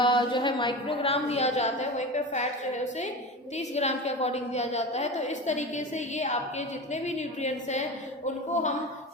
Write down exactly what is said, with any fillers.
जो है माइक्रोग्राम दिया जाता है, वहीं पे फैट जो है उसे तीस ग्राम के अकॉर्डिंग दिया जाता है। तो इस तरीके से ये आपके जितने भी न्यूट्रिएंट्स हैं उनको हम